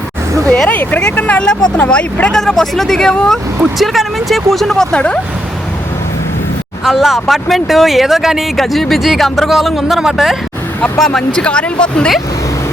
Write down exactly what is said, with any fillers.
నువ్వు వేరే ఎక్కడికెక్కడ నడలేకపోతున్నావా? ఇప్పుడే కదరా బస్సులో దిగావు. కుర్చీలు కనిపించి కూర్చుని పోతున్నాడు. అలా అపార్ట్మెంట్ ఏదో కానీ గజీ బిజీ గందరగోళంగా ఉందన్నమాట. అబ్బా మంచి కారు వెళ్ళిపోతుంది.